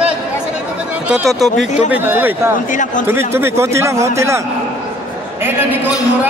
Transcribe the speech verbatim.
Ito, ito, tubig, tubig, tubig. Tubig, tubig, konti lang, konti lang.